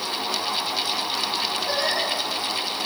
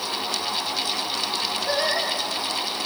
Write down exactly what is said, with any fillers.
(no speech)